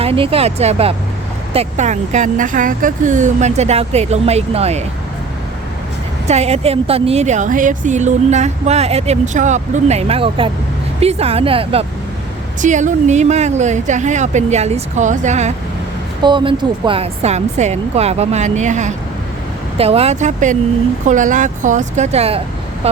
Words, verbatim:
อันนี้ก็อาจจะแบบแตกต่างกันนะคะก็คือมันจะดาวเกรดลงมาอีกหน่อยใจ เอส เอ็ม ตอนนี้เดี๋ยวให้ เอฟ ซี ลุ้นนะว่า เอส เอ็ม ชอบรุ่นไหนมากกว่ากันพี่สาวเนี่ยแบบเชียร์รุ่นนี้มากเลยจะให้เอาเป็น Yaris Cross นะคะเพราะมันถูกกว่า สามแสน กว่าประมาณนี้ค่ะแต่ว่าถ้าเป็น Corolla Cross ก็จะ